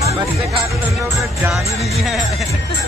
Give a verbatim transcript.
बच्चे खा रहे लोग जान ही नहीं है।